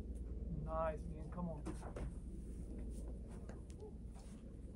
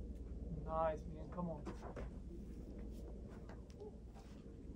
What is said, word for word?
Nice, man. Come on.